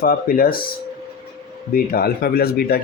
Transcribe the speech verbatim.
alpha plus beta, alpha plus beta